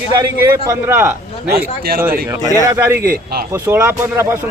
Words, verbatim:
तारीख आहे पंधरा नाही तेरा तारीख आहे सोळा पंधरा पासून